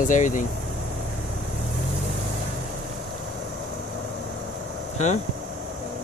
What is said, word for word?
Does everything. Huh?